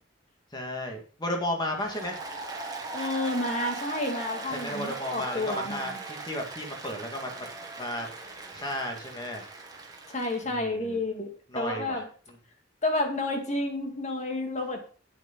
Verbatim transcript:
ใช่วอร์ดมอร์มาป่ะใช่ไหมเออมาใช่มาใช่ไหมวอร์ดมอร์มาแล้วก็มาฆ่าที่ที่แบบที่มาเปิดแล้วก็มามาฆ่าใช่ไหมใช่ใช่พี่แต่ว่าแบบแต่แบบนอยจริงนอยโรเบิร์ต